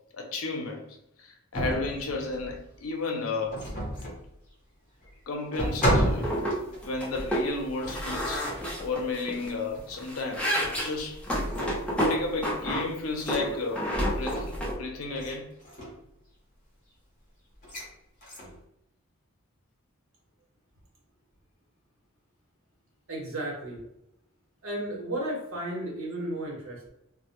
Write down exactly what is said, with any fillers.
achievements, adventures, and even uh, compensation when the real world feels overwhelming. Uh, sometimes just putting up a game feels like uh, breath- breathing again. Exactly. And what I find even more interesting